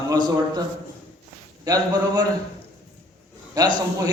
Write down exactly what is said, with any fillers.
असं वाटतं. त्याचबरोबर ह्या संप